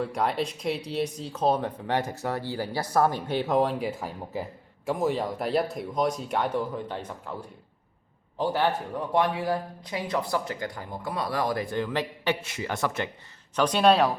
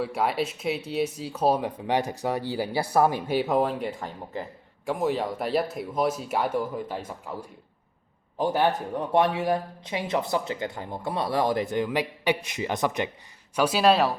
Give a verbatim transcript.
會解 H K D A C Core Mathematics 啦，二零一三年 Paper One 嘅題目嘅，咁會由第一條開始解到去第十九條。好，第一條咁啊，關於咧 change of subject 嘅題目，今日咧我哋就要 make H a subject。首先咧有